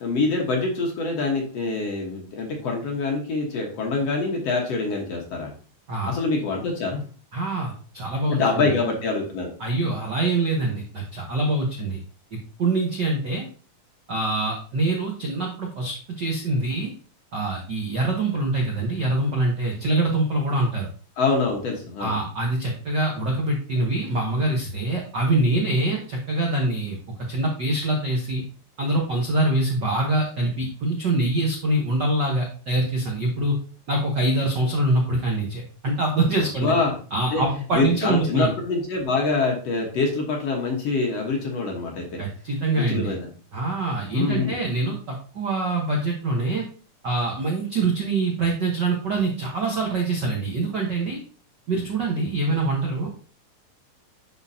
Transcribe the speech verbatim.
మీ దగ్గర బడ్జెట్ చూసుకునే దాన్ని తే అంటే కొనటంగానికి చే కొనడం గాని, మీరు తయారు చేయడం గాని చేస్తారా? ఆ! అసలు మీకు వంటొచ్చా? ఆ! చాలా బా అంటే అబ్బాయి వచ్చండి. గాబట్టి అడుగుతున్నాను. అయ్యో! అలా ఏం లేదండి. నాకు చాలా బా వచ్చండి. ఎప్పటి నుంచి అంటే ఆహ్, నేను చిన్నప్పుడు ఫస్ట్ చేసింది ఆహ్, ఈ ఎర్రదుంపలుంటాయి కదండీ! ఎర్రదుంపలంటే చిలకడ దుంపలు గూడా అంటారు. అవునవును. తెలుసు. ఆ! ఆ! అది చక్కగా ఉడకబెట్టినవి మా అమ్మగారిస్తే, అవి నేనే చక్కగా దాన్ని ఒక చిన్న పేస్ట్‌లా చేసి, అందులో పంచదార వేసి బాగా కలిపి, కొంచెం నెయ్యేసుకొని ఉండల్లాగా తయారు చేశాను. ఎప్పుడు నాకొక ఐదు, ఆరు సంవత్సరాలు ఉన్నప్పుడు కాడ్నించే. అంటే అర్థం చేసుకోండి. అబ్బా! ఆ! అంటే మీరు అప్పటినుంచి చాలా వండుతున్నాను. చిన్నప్పటి నుంచే బాగా టే టేస్ట్‌ల పట్ల మంచి అభిరుచి ఉన్నోడన్నమాట అయితే. ఖచ్చితంగా రుచుల అండి. మీద. ఆ! హ్మ్. ఏంటంటే నేను తక్కువ బడ్జెట్‌లోనే ఆహ్, మంచి రుచిని ప్రయత్నించడానికి కూడా నేను చాలా సార్లు ట్రై చేశానండి. ఎందుకంటే అండి, మీరు చూడండి ఏవైనా వంటలు